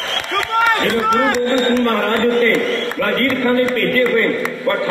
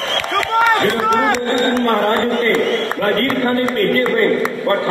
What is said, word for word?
ਜਦੋਂ ਗੁਰੂ ਗੋਬਿੰਦ ਸਿੰਘ ਮਹਾਰਾਜ ਉੱਤੇ ਵਜ਼ੀਰ ਖਾਨ ਦੇ ਭੇਜੇ ਹੋਏ